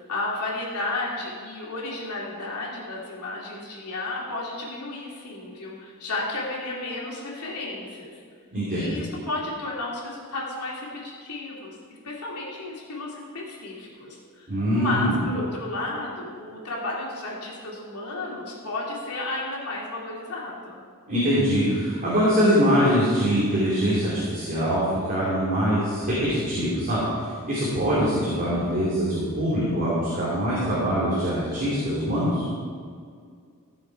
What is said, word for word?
A variedade e originalidade das imagens de I A pode diminuir, sim, viu? Já que haveria menos referências. E Entendo. isso pode tornar os resultados mais repetitivos, especialmente em estilos específicos. Mas, por Hum. outro lado, o trabalho dos artistas humanos pode ser ainda mais valorizado. Entendi. Agora, se as imagens de inteligência artificial ficarem mais repetitivas, sabe? Isso pode incentivar empresas e o público a buscar mais trabalhos de artistas humanos?